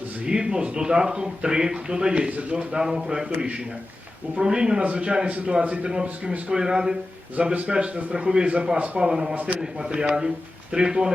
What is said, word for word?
Згідно з додатком три додається до даного проєкту рішення. Управлінню надзвичайних ситуацій Тернопільської міської ради забезпечити страховий запас паливно-мастильних матеріалів три тонни